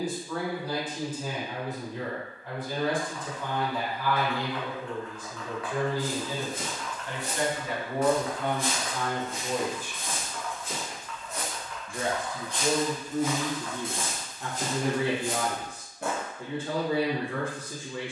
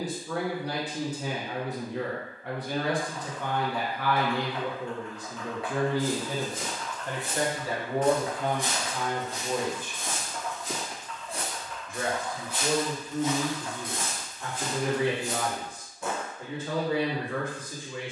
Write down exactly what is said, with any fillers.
In the spring of nineteen ten, I was in Europe. I was interested to find that high naval authorities in both Germany and Italy had expected that war would come at the time of the voyage. Dressed, you floated through me to you after delivery at the audience. But your telegram reversed the situation.